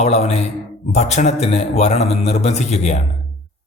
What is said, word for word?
അവൾ അവനെ ഭക്ഷണത്തിന് വരണമെന്ന് നിർബന്ധിക്കുകയാണ്.